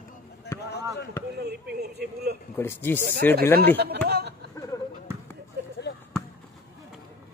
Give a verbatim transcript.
Golis Jis sembilan di.